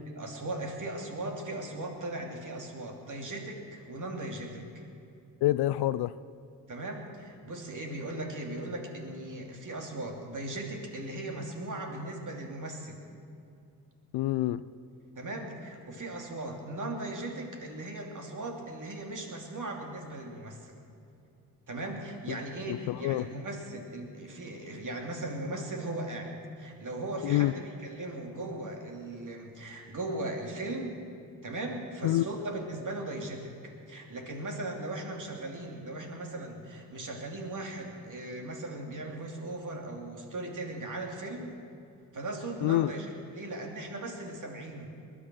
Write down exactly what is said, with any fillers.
الاصوات في اصوات في اصوات طلع ان في اصوات دايجيتك ونون دايجيتك. ايه ده؟ ايه الحوار ده؟ تمام. بص ايه بيقول لك ايه بيقول لك ان في اصوات دايجيتك اللي هي مسموعه بالنسبه للممثل. امم. تمام. وفي اصوات نون دايجيتك اللي هي الاصوات اللي هي مش مسموعه بالنسبه للممثل. تمام. يعني ايه؟ يعني تمام. الممثل في يعني مثلا الممثل هو قاعد، لو هو في حد امم. بيكلمه جوه ال... جوه الفيلم، تمام، فالصوت ده بالنسبه له دايجيتك. لكن مثلا لو احنا مشغلين لو احنا مثلا مشغلين واحد آه، مثلا بيعمل فويس اوفر او ستوري تيلينج على الفيلم، فده صوت نون امم. دايجيتك. ليه؟ لان احنا بس اللي سامعينه.